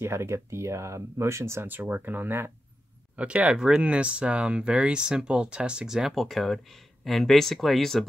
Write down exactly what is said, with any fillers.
see how to get the uh, motion sensor working on that. Okay, I've written this um, very simple test example code, and basically I use a